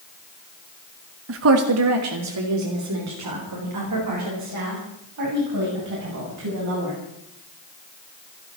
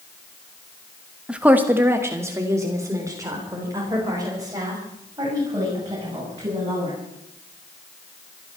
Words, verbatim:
Of course, the directions for using a cement chalk on the upper part of the staff are equally applicable to the lower.